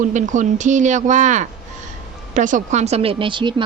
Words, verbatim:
คุณเป็นคนที่เรียกว่าประสบความสำเร็จในชีวิตมา